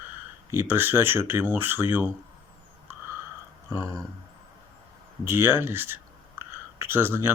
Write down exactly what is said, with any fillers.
і присвячувати йому свою е, діяльність, то це знання